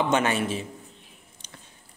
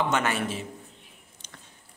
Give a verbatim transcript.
बनाएंगे।